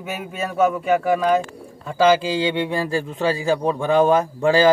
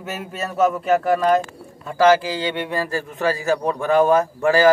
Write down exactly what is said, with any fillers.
baby pigeon को आपको क्या करना है, हटा के ये बेबी पिजन दूसरा जिसका पोर्ट भरा हुआ है बड़े